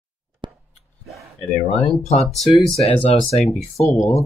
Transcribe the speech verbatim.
Okay, they're running part two. So as I was saying before,